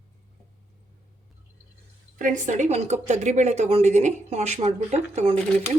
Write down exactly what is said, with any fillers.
Friends ನೋಡಿ, ಒಂದು cup ತೊಗರಿಬೇಳೆ ತೊಗೊಂಡಿದ್ದೀನಿ, ವಾಶ್ ಮಾಡಿಬಿಟ್ಟು ತೊಗೊಂಡಿದ್ದೀನಿ ಫ್ರೆಂಡ್ಸ್.